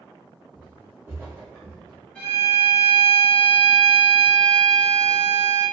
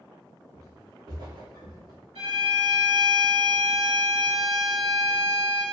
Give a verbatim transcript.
(no speech)